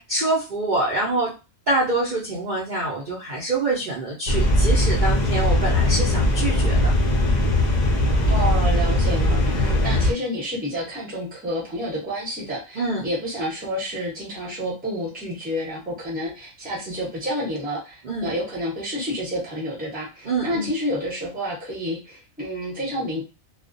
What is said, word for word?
说服我，然后大多数情况下我就还是会选择去，即使当天我本来是想拒绝的。哦，了解了。那其实你是比较看重和朋友的关系的，嗯也不想说是经常说不拒绝，然后可能下次就不叫你了，呃，嗯有可能会失去这些朋友，对吧？那其嗯实有的时候啊，可以，嗯，非常明